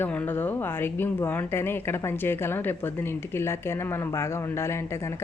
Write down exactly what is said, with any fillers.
ఉండదు. ఆరోగ్యం బాగుంటేనే ఇక్కడ పని చేయగలం. రేపు పొద్దున ఇంటికి వెళ్ళాకైనా మనం బాగా ఉండాలి అంటే కనుక